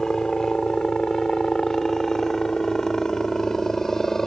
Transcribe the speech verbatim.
(no speech)